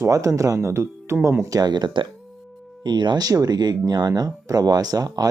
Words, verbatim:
ಸ್ವಾತಂತ್ರ್ಯ ಅನ್ನೋದು ತುಂಬ ಮುಖ್ಯ ಆಗಿರುತ್ತೆ. ಈ ರಾಶಿಯವರಿಗೆ ಜ್ಞಾನ, ಪ್ರವಾಸ,